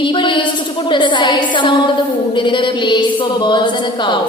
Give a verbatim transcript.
People used to put aside some of the food in their place for birds and cows.